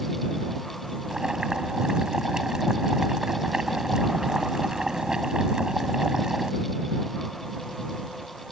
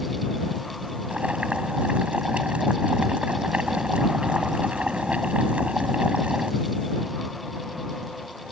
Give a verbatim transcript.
(no speech)